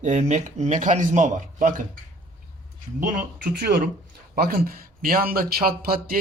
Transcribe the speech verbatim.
e, me mekanizma var. Bakın. Şimdi bunu tutuyorum. Bakın bir anda çat pat diye